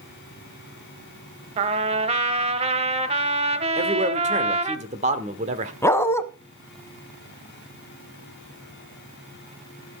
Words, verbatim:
Everywhere we turn, Rakid's at the bottom of whatever...